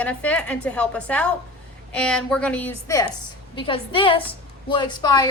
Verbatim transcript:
benefit and to help us out. And we're going to use this because this will expire